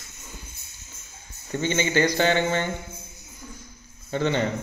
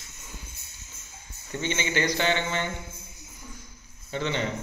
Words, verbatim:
Tapi kena kita taste aja nggak main? Ada na?